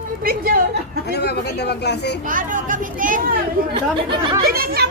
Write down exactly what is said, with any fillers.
Picture. Ano ba, maganda bang klase? Paano gamitin? Dami na.